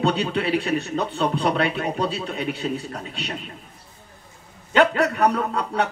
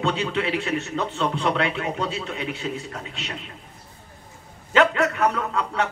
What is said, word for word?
opposite to addiction is not sobriety, opposite to addiction is addiction. जब तक हम लोग अपना